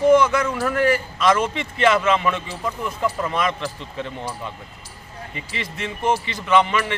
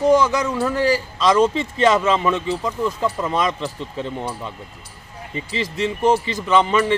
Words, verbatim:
को अगर उन्होंने आरोपित किया ब्राह्मणों के ऊपर तो उसका प्रमाण प्रस्तुत करें मोहन भागवत जी कि किस दिन को किस ब्राह्मण ने